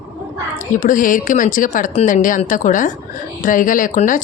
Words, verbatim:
ఇప్పుడు హెయిర్కి మంచిగా పడుతుందండి అంతా కూడా డ్రైగా లేకుండా